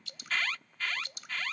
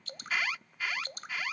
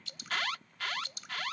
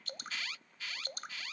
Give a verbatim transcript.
(no speech)